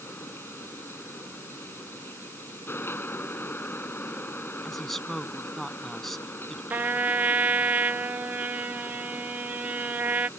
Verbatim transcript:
As he spoke or thought thus, it